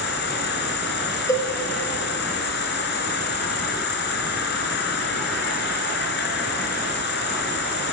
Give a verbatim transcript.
(no speech)